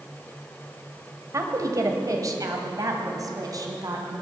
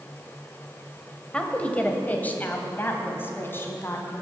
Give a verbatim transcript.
How could he get a fish out of that little space, she thought.